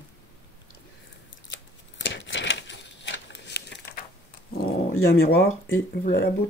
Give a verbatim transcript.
Oh, il y a un miroir et voilà la beauté.